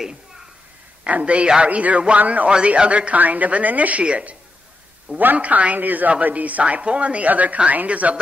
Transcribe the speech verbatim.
And they are either one or the other kind of an initiate. One kind is of a disciple, and the other kind is of the